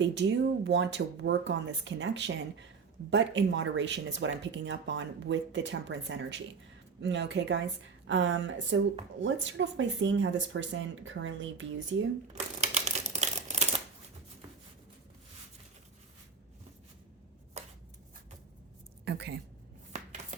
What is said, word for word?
They do want to work on this connection, but in moderation is what I'm picking up on with the Temperance energy. Okay, guys. Um, so let's start off by seeing how this person currently views you. Okay.